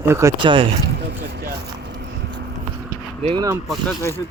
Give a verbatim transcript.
ये कच्चा है, कच्चा। देखना हम पक्का कैसे